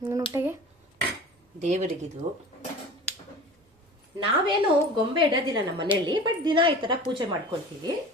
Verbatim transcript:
ನನ್ನೊಟ್ಟಿಗೆ ದೇವರಿಗಿದು ನಾವೇನು ಗೊಂಬೆ ಇಡೋದಿಲ್ಲ ನಮ್ಮ ಮನೆಯಲ್ಲಿ, ಬಟ್ ದಿನ ಈ ತರ ಪೂಜೆ ಮಾಡ್ಕೊಳ್ತೀವಿ.